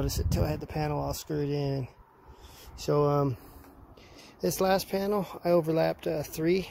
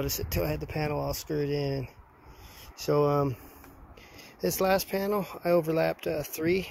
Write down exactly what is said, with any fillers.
Notice it till I had the panel all screwed in. So um, this last panel I overlapped uh, three